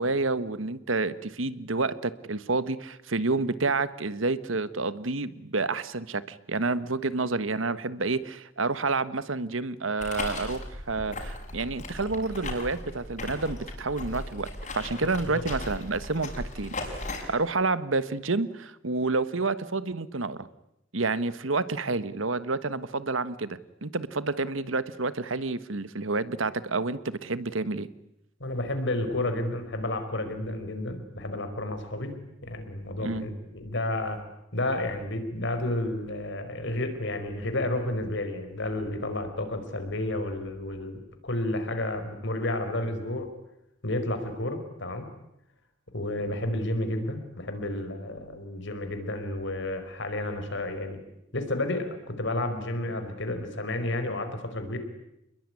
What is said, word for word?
هواية وإن أنت تفيد وقتك الفاضي في اليوم بتاعك إزاي ت- تقضيه بأحسن شكل. يعني أنا بوجهة نظري، يعني أنا بحب إيه، أروح ألعب مثلا جيم، آه، أروح آه، يعني أنت خلي بالك برضه الهوايات بتاعت البني آدم بتتحول من وقت لوقت، فعشان كده أنا دلوقتي مثلا بقسمهم حاجتين: أروح ألعب في الجيم، ولو في وقت فاضي ممكن أقرأ. يعني في الوقت الحالي اللي هو دلوقتي أنا بفضل أعمل كده. أنت بتفضل تعمل إيه دلوقتي في الوقت الحالي في, ال- في الهوايات بتاعتك، أو أنت بتحب تعمل إيه؟ وانا بحب الكوره جدا، بحب العب كوره جدا جدا، بحب العب كوره مع اصحابي. يعني الموضوع مم. ب- ده ده يعني بي- ده ال- غ- يعني غذاء الروح بالنسبه لي. يعني ده اللي بيطلع الطاقه السلبيه وكل حاجه بتمر بيها على مدار الاسبوع بيطلع في الكوره. تمام. وبحب الجيم جدا، بحب ال- الجيم جدا. وحاليا انا شا يعني لسه بادئ، كنت بلعب جيم قبل كده بس زمان يعني، وقعدت فتره كبيره.